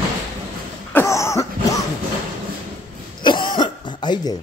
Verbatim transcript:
Haydi.